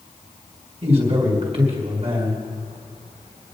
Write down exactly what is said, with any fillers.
He's a very particular man.